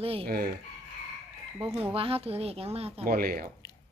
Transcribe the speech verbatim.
เลยเออบ่ฮู้ว่าเฮาถือเลขหยังมาจ้ะบ่แล้ว